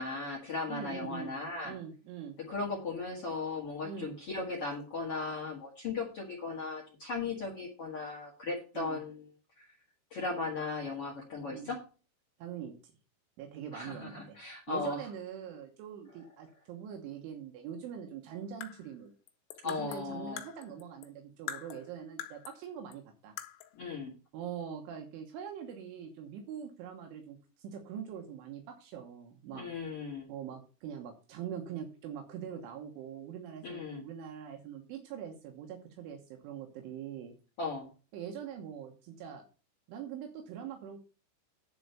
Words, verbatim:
아 드라마나 음, 영화나 음, 음, 근데 그런 거 보면서 뭔가 좀 음, 기억에 남거나 뭐 충격적이거나 좀 창의적이거나 음, 그랬던 드라마나 영화 같은 거 음. 있어? 당연히 있지. 내가 되게 많이 봤는데. 어, 예전에는 좀, 이- 아, 저번에도 얘기했는데, 요즘에는 좀 잔잔추리물. 요즘에는 장르가 어, 살짝 넘어갔는데, 그쪽으로 예전에는 진짜 빡신 거 많이 봤다. 음, 어, 그러니까 이렇게 서양 애들이 좀 미국 드라마들이 좀 진짜 그런 쪽으로 좀 많이 빡셔. 막, 음, 어, 막 그냥 막 장면 그냥 좀 막 그대로 나오고, 우리나라에서는, 음, 우리나라에서는 삐 처리했어요. 모자이크 처리했어요. 그런 것들이. 어, 예전에 뭐 진짜 난 근데 또 드라마 그런